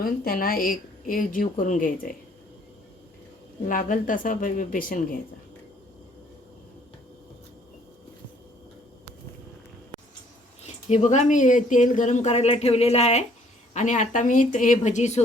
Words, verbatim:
त्यांना एक एक जीव करून घ्यायचा आहे. लागल तसा बेसन घ्यायचा. हे बघा मी तेल गरम करायला ठेवलेलं आहे आणि आता मी हे भजी